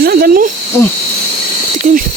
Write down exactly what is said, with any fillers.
Langgan mo. Oh. Tika mi.